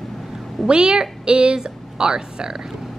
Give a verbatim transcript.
Where is Arthur?